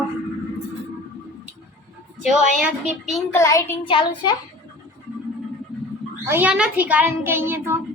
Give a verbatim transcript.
જો અહીંયા બી pink lighting ચાલુ છે, અહીંયા નથી કારણ કે અહીંયા તો